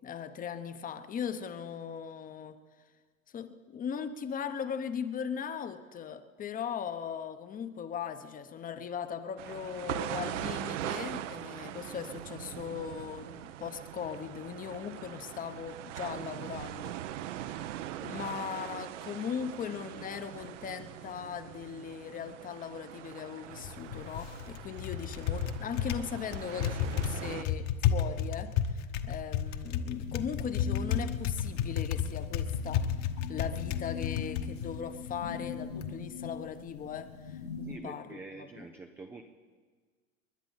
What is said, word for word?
eh, tre anni fa. Io sono, so- non ti parlo proprio di burnout, però comunque quasi, cioè sono arrivata proprio al limite. E questo è successo post-Covid, quindi io comunque non stavo già lavorando, ma comunque non ero contenta delle realtà lavorative che avevo vissuto, no? E quindi io dicevo, anche non sapendo cosa ci fosse fuori, eh, ehm, comunque dicevo, non è possibile che sia questa la vita che, che dovrò fare dal punto di vista lavorativo, eh. Sì, Parlo perché cioè, a un proprio. certo punto